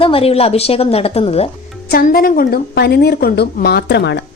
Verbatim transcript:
വരെയുള്ള അഭിഷേകം നടത്തുന്നത് ചന്ദനം കൊണ്ടും പനിനീർ കൊണ്ടും മാത്രമാണ്.